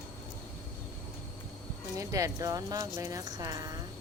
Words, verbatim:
วันนี้แดดร้อนมากเลยนะคะ